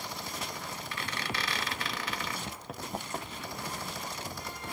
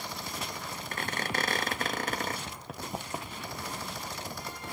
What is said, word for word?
(no speech)